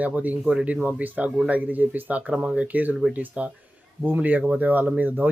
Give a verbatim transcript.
లేకపోతే ఇంకో రెడ్డిని పంపిస్తా, గుండాగిరి చేపిస్తా, అక్రమంగా కేసులు పెట్టిస్తా, భూములు ఇవ్వకపోతే వాళ్ళ మీద దౌర్జన్యం